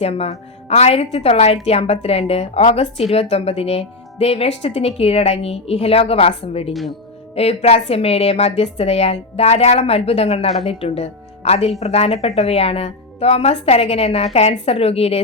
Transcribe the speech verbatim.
അഗസ്ത്യമ്മ ആയിരത്തി തൊള്ളായിരത്തി അമ്പത്തിരണ്ട് ഓഗസ്റ്റ് ഇരുപത്തി ഒമ്പതിന് ദൈവേഷ്ടത്തിന് കീഴടങ്ങി ഇഹലോകവാസം വെടിഞ്ഞു. എഴുപ്രാസ്യമ്മയുടെ മധ്യസ്ഥതയാൽ ധാരാളം അത്ഭുതങ്ങൾ നടന്നിട്ടുണ്ട്. അതിൽ പ്രധാനപ്പെട്ടവയാണ് തോമസ് തരകൻ എന്ന ക്യാൻസർ രോഗിയുടെ